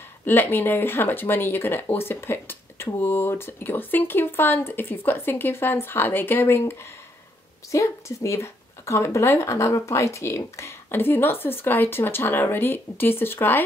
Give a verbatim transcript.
Let me know how much money you're going to also put towards your sinking fund. If you've got sinking funds, how they're going. So yeah, just leave a comment below and I'll reply to you. And if you're not subscribed to my channel already, do subscribe.